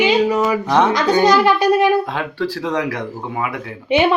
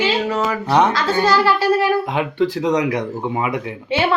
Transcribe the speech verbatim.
అంత చిన్నదాని కాదు ఒక మాటకైనా